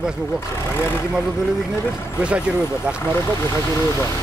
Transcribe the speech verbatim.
მას მოგვახსოვს ძალიან დიდი მადლობელი ვიქნებით. გვესაჭიროება დახმარება, გვესაჭიროება